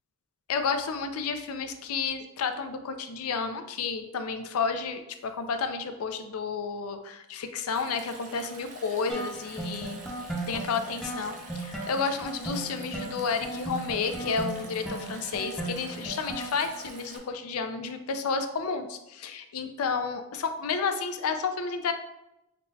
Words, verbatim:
Eu gosto muito de filmes que tratam do cotidiano, que também foge, tipo, é completamente oposto do de ficção, né? Que acontece mil coisas e tem aquela tensão. Eu gosto muito dos filmes do Eric Romer, que é um diretor francês, que ele justamente faz filmes do cotidiano de pessoas comuns. Então, são, mesmo assim, é, são filmes